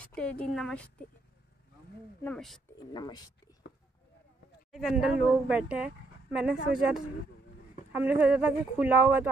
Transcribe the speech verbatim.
नमस्ते जी, नमस्ते नमस्ते नमस्ते। अंदर लोग बैठे हैं, मैंने सोचा हमने सोचा था कि खुला होगा तो